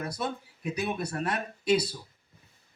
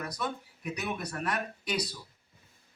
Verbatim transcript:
corazón que tengo que sanar eso.